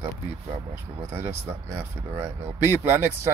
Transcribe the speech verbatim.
people are bash me, but I just stop me after the right now. People, our next